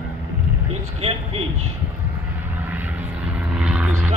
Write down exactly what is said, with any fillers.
It's Kent Beach.